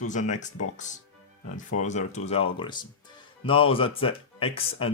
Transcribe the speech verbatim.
to the next box and further to the algorithm. Now that the x and